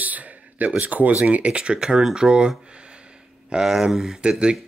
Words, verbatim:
that was causing extra current draw. Um, that the